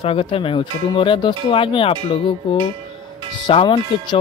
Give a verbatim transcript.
स्वागत है, मैं हूँ छोटू मौर्य। दोस्तों आज मैं आप लोगों को सावन के